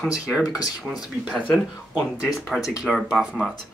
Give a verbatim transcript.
comes here because he wants to be petted on this particular bath mat.